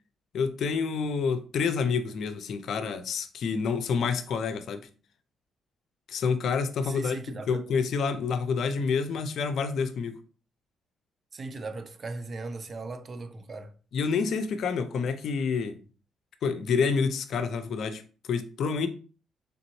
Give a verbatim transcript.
Eu tenho três amigos mesmo, assim, caras que não são mais colegas, sabe? Que são caras da Sei, sei faculdade que que dá que pra eu tu. conheci lá na faculdade mesmo, mas tiveram vários deles comigo. Sei que dá pra tu ficar resenhando assim a aula toda com o cara. E eu nem sei explicar, meu, como é que tipo, virei amigo desses caras na faculdade. Foi provavelmente.